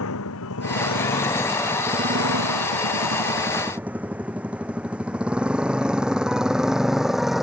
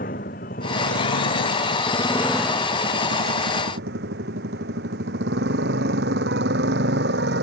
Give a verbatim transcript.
(no speech)